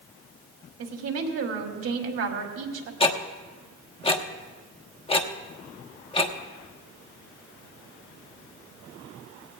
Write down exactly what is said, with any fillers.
As he came into the room, Jane and Robert each appeared.